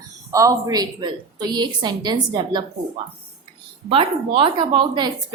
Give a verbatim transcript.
Of great wealth, तो ये एक सेंटेंस डेवलप होगा. But what about the